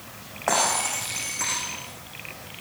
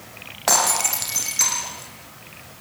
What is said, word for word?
(no speech)